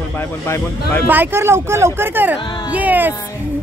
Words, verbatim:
Bye बोल bye बोल bye कर लवकर लवकर कर. येस.